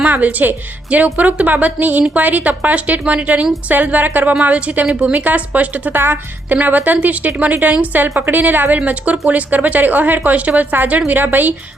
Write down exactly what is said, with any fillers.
આવેલ છે। જ્યારે ઉપરોક્ત બાબતની ઇન્ક્વાયરી તપાસ સ્ટેટ મોનિટરિંગ સેલ દ્વારા કરવામાં આવેલ છે। તેમની ભૂમિકા સ્પષ્ટ થતાં તેમના વતનથી સ્ટેટ મોનિટરિંગ સેલ પકડીને લાવેલ મજકૂર પોલીસ કર્મચારી હેડ કોન્સ્ટેબલ સાજણ વીરાભાઈ